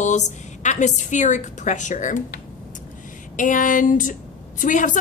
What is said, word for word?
atmospheric pressure. And so we have some